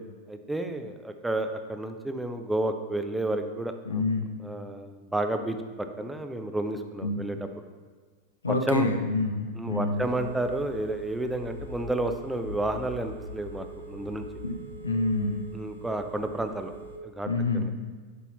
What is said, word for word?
అయితే అక్క అక్కడి నుంచి మేము గోవాకి వెళ్ళే వరకు గూడా ఆహ్, హుహు. ఆహ్, బాగా బీచ్ పక్కన మేము రూమ్ తీసుకున్నాం హ్మ్. వెళ్ళేటప్పుడు. వర్షం ఓకే. హ్మ్. హ్మ్. హ్మ్. వర్షం అంటారు ఏ ఏ విధంగా అంటే ముందల వస్తున్న వాహనాలు కనిపిస్తలేవు మాకు ముందు నుంచి. హ్మ్. హ్మ్. హ్మ్. ఆ కొండ ప్రాంతాల్లో ఘాట్ హుహు. సెక్షన్‌లో.